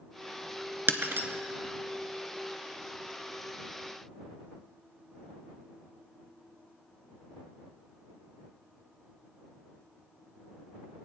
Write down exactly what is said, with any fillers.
(no speech)